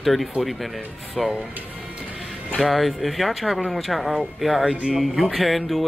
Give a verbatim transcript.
thirty forty minutes. So guys, if y'all traveling with y'all y'all I D, you can do it.